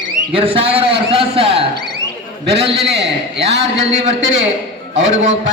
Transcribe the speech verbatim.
ಗಿರ್ಸಾಗರ versus ಬೆರಲ್ಜಿನಿ ಯಾರು ಜಲ್ದಿ ಬರ್ತೀರಿ ಅವ್ರಿಗೆ ಹೋಗಿ